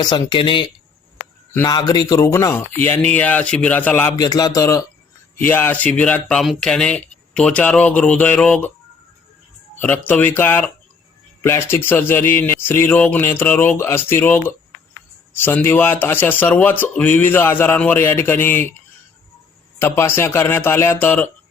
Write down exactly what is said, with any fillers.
संख्येने नागरिक रुग्ण यांनी या शिबिराचा लाभ घेतला। तर या शिबिरात प्रामुख्याने त्वचारोग, हृदयरोग, रक्तविकार, प्लॅस्टिक सर्जरी, स्त्रीरोग, नेत्ररोग, अस्थिरोग, संधिवात अशा सर्वच विविध आजारांवर या ठिकाणी तपासण्या करण्यात आल्या। तर